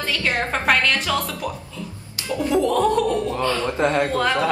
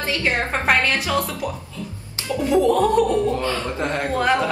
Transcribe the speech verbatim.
here for financial support. Whoa. Whoa, what the heck? What?